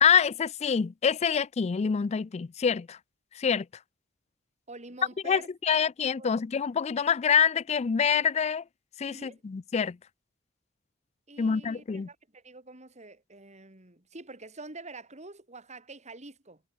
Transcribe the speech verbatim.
Ah, ese sí, ese de aquí, el limón Tahití, cierto, cierto. O No, limón sí es ese que hay aquí entonces, que es un poquito más grande, que es verde. Sí, sí, sí, cierto. Limón Y Tahití. déjame te digo cómo se... em, sí, porque son de Veracruz, Oaxaca y Jalisco.